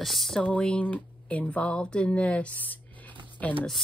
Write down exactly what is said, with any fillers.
sewing involved in this and the